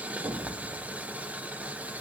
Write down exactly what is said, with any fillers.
(no speech)